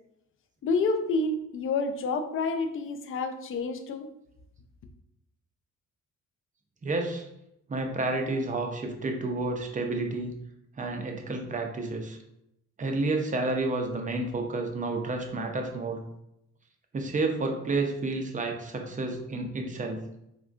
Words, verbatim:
Do you feel your job priorities have changed too? Yes, my priorities have shifted towards stability and ethical practices. Earlier, salary was the main focus, now trust matters more. A safe workplace feels like success in itself.